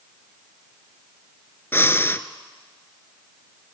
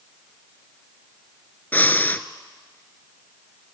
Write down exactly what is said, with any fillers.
(no speech)